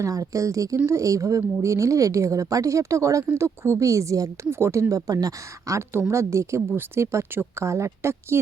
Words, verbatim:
নারকেল দিয়ে কিন্তু এইভাবে মুড়িয়ে নিলে রেডি হয়ে গেল। পাটিসাপটা করা কিন্তু খুবই ইজি, একদম কঠিন ব্যাপার না। আর তোমরা দেখে বুঝতেই পারছো কালারটা কি